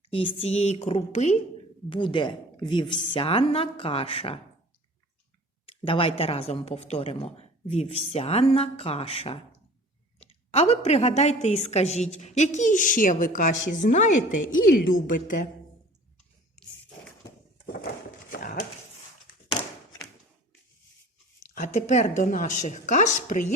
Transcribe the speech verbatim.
І з цієї крупи буде вівсяна каша. Давайте разом повторимо. Вівсяна каша. А ви пригадайте і скажіть, які ще ви каші знаєте і любите? Так. А тепер до наших каш приєднуємо